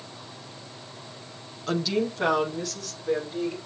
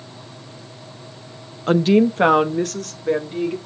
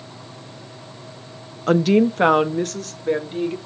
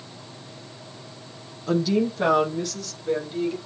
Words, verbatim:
Undine found Missus Van Degen